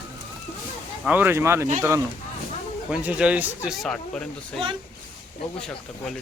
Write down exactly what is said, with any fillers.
Average माल आहे मित्रांनो, पंचेचाळीस ते साठ पर्यंत साईज बघू शकता क्वालिटी.